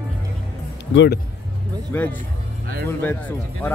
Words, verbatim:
good veg full veg soup और